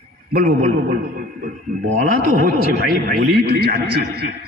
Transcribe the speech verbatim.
বলবো বলবো বলবো বলা তো হচ্ছে ভাই, বলেই তো যাচ্ছি।